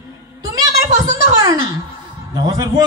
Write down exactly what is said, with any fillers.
তুমি আমার পছন্দ করো না।